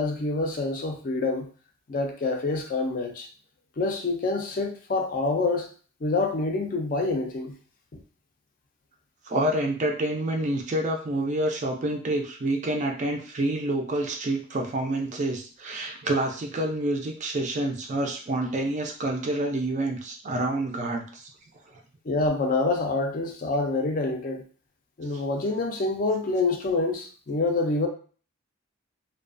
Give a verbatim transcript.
give a sense of freedom that cafes can't match. Plus, you can sit for hours without needing to buy anything. For entertainment, instead of movie or shopping trips, we can attend free local street performances, classical music sessions, or spontaneous cultural events around Ghats. Yeah, Banaras artists are very talented. And watching them sing or play instruments near the river